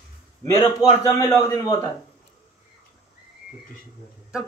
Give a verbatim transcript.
मेरो पर्चमै लगिदिनु भयो त।